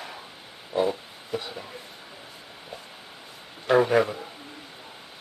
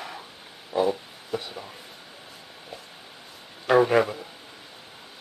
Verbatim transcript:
I'll dust it off. I don't have a